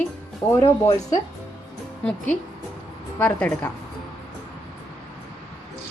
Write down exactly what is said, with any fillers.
ഓരോ ബോൾസ് മുക്കി വറുത്തെടുക്കാം.